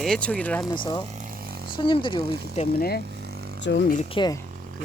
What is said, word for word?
애초기를 하면서 손님들이 오기 때문에 좀 이렇게